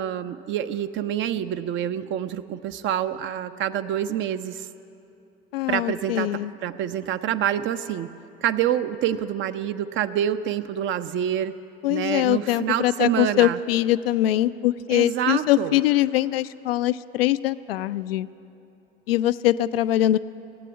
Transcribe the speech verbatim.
E e também é híbrido, eu encontro com o pessoal a cada dois meses para Ah, apresentar ta ok. pra apresentar trabalho. Então, assim, cadê o o tempo do marido? Cadê o tempo do lazer, Pois né, é, o no tempo final pra de estar com seu semana filho também, porque se o seu Exato. filho ele vem da escola às três da tarde e você tá trabalhando